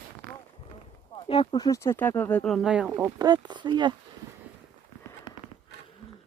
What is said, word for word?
Jak użycie tego wyglądają obecnie.